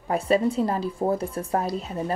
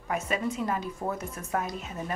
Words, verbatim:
By seventeen ninety-four, the society had enough